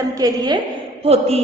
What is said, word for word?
के लिए होती